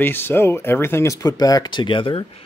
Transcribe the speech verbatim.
So everything is put back together.